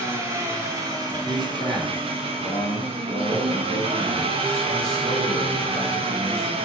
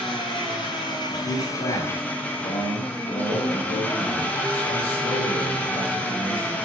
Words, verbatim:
He's cracked. Well, well, unfortunately, it's slowly across the formation.